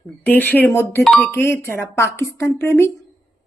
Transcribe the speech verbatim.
দেশের মধ্যে থেকে যারা পাকিস্তান প্রেমিক